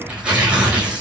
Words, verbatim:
(no speech)